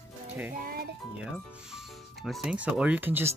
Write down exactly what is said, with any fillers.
Okay. Dad. Yep. I think so. Or you can just